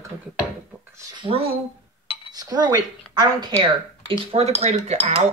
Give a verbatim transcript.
Cook it by the book. Screw, screw it. I don't care. It's for the greater good. Ow.